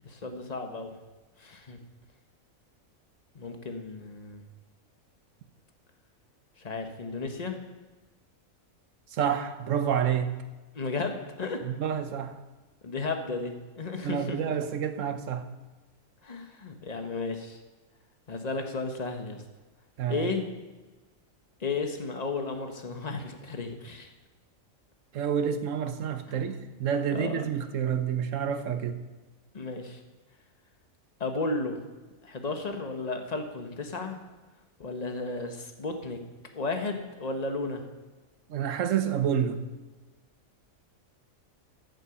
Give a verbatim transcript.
السؤال ده صعب اوي. ممكن مش عارف، اندونيسيا. صح، برافو عليك. بجد؟ والله صح. دي هبدة دي. لا بدأ بس جت معاك صح. يا عم ماشي، هسألك سؤال سهل يا اسطى. تمام. ايه ايه اسم اول قمر صناعي في التاريخ؟ ايه أول اسم عمر صناعي في التاريخ؟ لا ده دي اه لازم اختيارات، دي مش هعرفها كده. ماشي. ابولو حداشر ولا فالكون تسعة ولا سبوتنيك واحد ولا لونا؟ أنا حاسس أبولو.